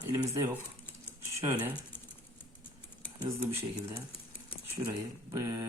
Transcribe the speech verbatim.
elimizde yok. Şöyle hızlı bir şekilde şurayı